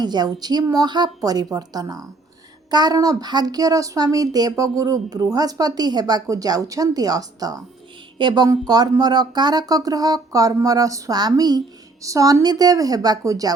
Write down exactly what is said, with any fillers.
ଯାଉଛି ମହାପରିବର୍ତ୍ତନ। କାରଣ ଭାଗ୍ୟର ସ୍ୱାମୀ ଦେବଗୁରୁ ବୃହସ୍ପତି ହେବାକୁ ଯାଉଛନ୍ତି ଅସ୍ତ ଏବଂ କର୍ମର କାରକ ଗ୍ରହ କର୍ମର ସ୍ୱାମୀ ଶନିଦେବ ହେବାକୁ ଯାଉ